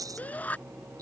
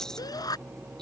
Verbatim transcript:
(no speech)